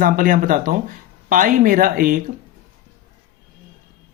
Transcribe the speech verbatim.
example यहाँ बताता हूँ, पाई मेरा एक